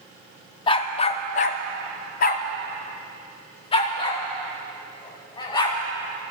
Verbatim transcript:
(no speech)